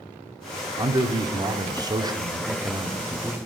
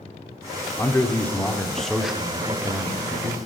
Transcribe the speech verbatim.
Under these modern social and economic conditions,